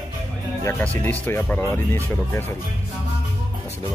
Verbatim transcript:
ya casi listo ya para dar inicio a lo que es el